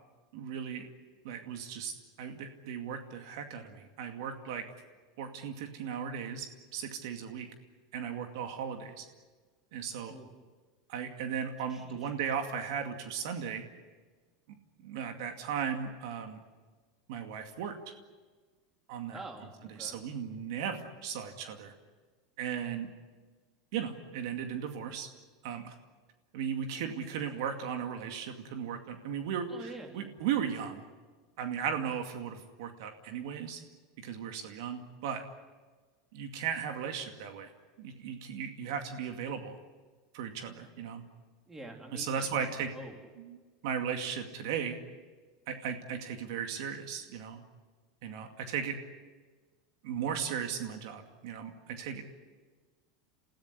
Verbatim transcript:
really like was just I they, they worked the heck out of me. I worked like fourteen, fifteen hour days, six days a week, and I worked all holidays. And so I and then on the one day off I had, which was Sunday, at that time, um, my wife worked on that on Oh, Sunday, okay. so we never saw each other, and you know, it ended in divorce. Um, I mean, we could we couldn't work on a relationship. We couldn't work on. I mean, we were Oh, yeah. we we were young. I mean, I don't know if it would have worked out anyways because we were so young. But you can't have a relationship that way. You you you, you have to be available for each other. You know, Yeah, I and so mean, that's why I take oh, my relationship today. I, I, I take it very serious. You know, you know, I take it more serious than my job. You know, I take it